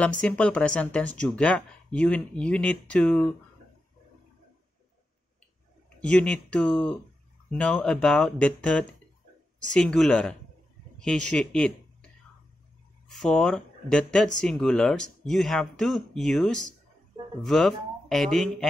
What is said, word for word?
Dalam simple present tense juga you you need to you need to know about the third singular, he, she, it. For the third singulars, you have to use verb adding